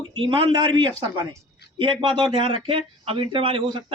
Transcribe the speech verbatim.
ईमानदार भी अफसर बने। एक बात और ध्यान रखें, अब इंटर वाले हो सकता है